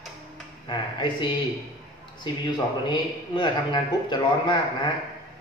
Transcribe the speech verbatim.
อ่า ไอ ซี ซี พี ยู สองตัวนี้เมื่อทำงานปุ๊บจะร้อนมากนะ